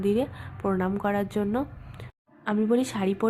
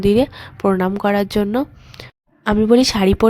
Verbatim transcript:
মন্দিরে প্রণাম করার জন্য। আমি বলি শাড়ি পরে